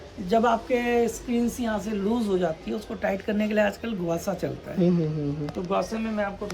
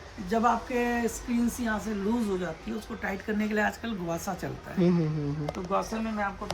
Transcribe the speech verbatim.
जब आपके स्क्रीन यहाँ से लूज हो जाती है, उसको टाइट करने के लिए आजकल ग्वासा चलता है। तो ग्वासे में मैं आपको